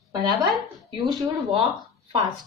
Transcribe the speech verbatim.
બરાબર? You should walk fast.